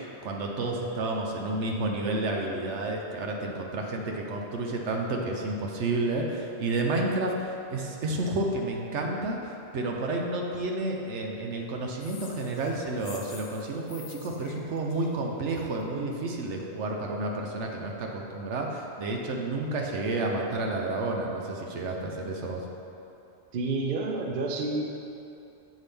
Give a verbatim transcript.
cuando todos estábamos en un mismo nivel de habilidades, que ahora te encontrás gente que construye tanto que es imposible. Y de Minecraft es, es un juego que me encanta, pero por ahí no tiene, en, en el conocimiento general se lo, se lo consigo un juego de chicos, pero es un juego muy complejo, es muy difícil de jugar para una persona que no está acostumbrada. De hecho, nunca llegué a matar a la dragona, no sé si llegaste a hacer eso vos. Sí, yo, yo sí